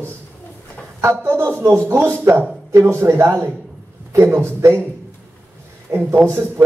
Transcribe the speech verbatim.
A todos nos gusta que nos regalen, que nos den. Entonces, pues,